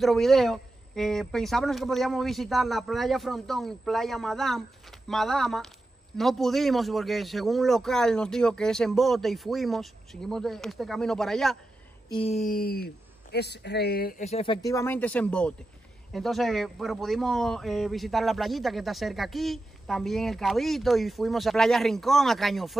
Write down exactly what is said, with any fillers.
Nuestro video, eh, pensábamos que podíamos visitar la playa Frontón, playa Madame, Madama. No pudimos porque según un local nos dijo que es en bote y fuimos, seguimos de este camino para allá y es, eh, es efectivamente es en bote. Entonces, pero pudimos eh, visitar la playita que está cerca aquí, también el Cabito, y fuimos a Playa Rincón, a Caño Frío.